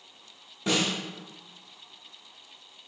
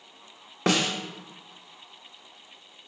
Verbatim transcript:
(no speech)